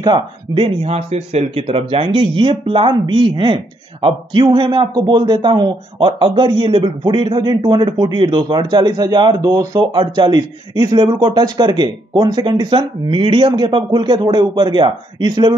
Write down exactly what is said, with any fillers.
Then यहां से cell की तरफ जाएंगे। ये प्लान बी है। अब क्यों है मैं आपको बोल देता हूं। और अगर ये लेवल अड़तालीस हज़ार दो सौ अड़तालीस दो सौ अड़तालीस हजार दो सौ अड़तालीस इस लेवल को टच करके कौन से कंडीशन मीडियम गैप अप खुल के थोड़े ऊपर गया, इस लेवल